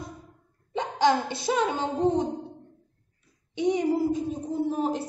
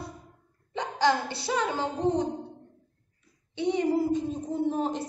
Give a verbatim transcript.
لا الشعر موجود. ايه ممكن يكون ناقص؟